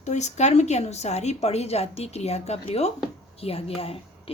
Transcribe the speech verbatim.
तो इस कर्म के अनुसार ही पढ़ी जाती क्रिया का प्रयोग किया गया है।